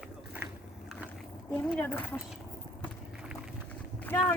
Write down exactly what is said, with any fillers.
Demir arı taş. Ya